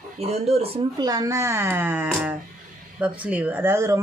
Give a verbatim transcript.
இது வந்து ஒரு சிம்பிளான பப் ஸ்லீவ், அதாவது ரொம்ப